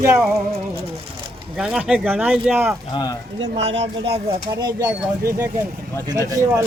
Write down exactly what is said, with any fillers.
ગણાય ગણાય ગયા એટલે મારા બધા વેપારી ગયા ગોધી શકે પછી